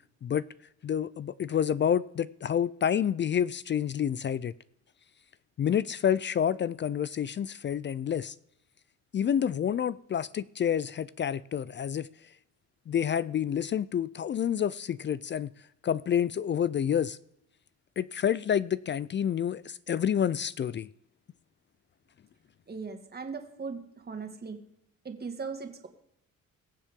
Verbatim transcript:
but the it was about that how time behaved strangely inside it. Minutes felt short and conversations felt endless. Even the worn out plastic chairs had character, as if they had been listened to thousands of secrets and complaints over the years. It felt like the canteen knew everyone's story. Yes, and the food, honestly, it deserves its